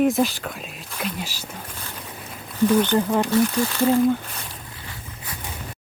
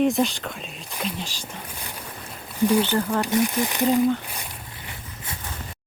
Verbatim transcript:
І зашкалюють, звісно. Дуже гарно тут прямо.